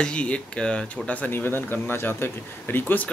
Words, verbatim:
जी एक छोटा सा निवेदन करना चाहते हैं कि रिक्वेस्ट